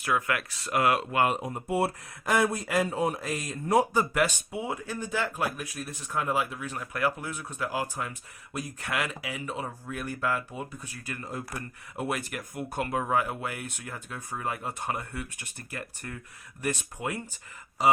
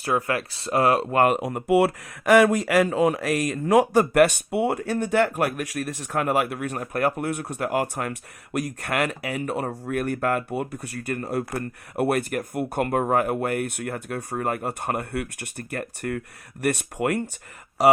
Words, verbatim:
effects uh, while on the board, and we end on a not the best board in the deck. Like, literally, this is kind of like the reason I play Uppaloosa, because there are times where you can end on a really bad board because you didn't open a way to get full combo right away, so you had to go through like a ton of hoops just to get to this point.